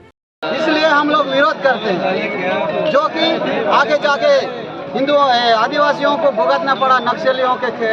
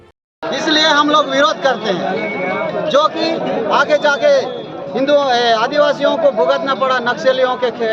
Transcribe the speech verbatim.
इसलिए हम लोग विरोध करते हैं, जो कि आगे जाके हिंदू आदिवासियों को भुगतना पड़ा नक्सलियों के